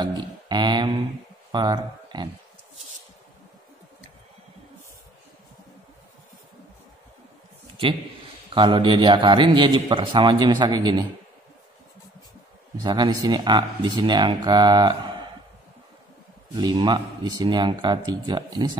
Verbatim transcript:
lagi M per N. Oke, kalau dia diakarin dia diper, sama aja misalnya kayak gini. Misalkan di sini A, di sini angka lima, di sini angka tiga. Ini